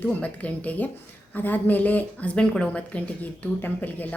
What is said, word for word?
ಒಂಬತ್ತು ಗಂಟೆಗೆ. ಅದಾದಮೇಲೆ ಹಸ್ಬೆಂಡ್ ಕೂಡ ಒಂಬತ್ತು ಗಂಟೆಗೆ ಇದ್ದು ಟೆಂಪಲ್ಗೆಲ್ಲ